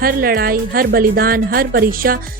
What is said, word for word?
हर लड़ाई, हर बलिदान, हर परीक्षा